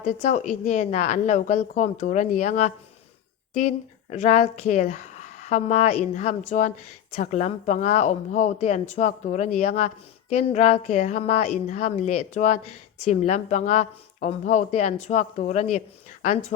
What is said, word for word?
te chau i hna an lo kal khawm tur ani anga tin ral khel hama in ham chuan chhak lampanga awm ho te an chhuak tur ani anga tin ral khel hama in ham le chuan chhim lampanga awm ho te an chhuak tur ani an